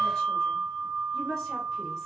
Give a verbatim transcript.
The children. You must have pity.